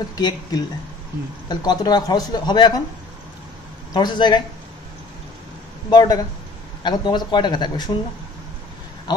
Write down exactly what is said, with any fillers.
Cake কিনলে তাহলে কত টাকা খরচ হবে? এখন খরচের জায়গায় বারো টাকা। এখন তোমার কাছে কয় টাকা থাকবে? শূন্য।